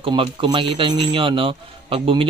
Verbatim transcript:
Kung, mag, kung makikita ninyo, no, pag bumili